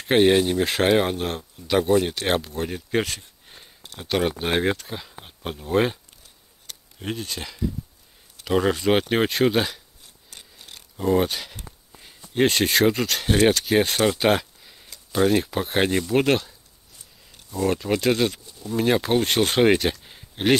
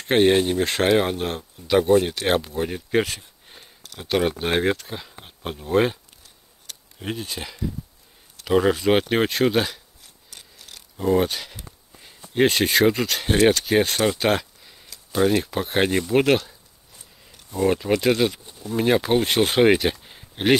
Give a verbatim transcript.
Я не мешаю, она догонит и обгонит персик. Это родная ветка от подвоя. Видите? Тоже жду от него чуда. Вот. Есть еще тут редкие сорта. Про них пока не буду. Вот. Вот этот у меня получился, смотрите, листья.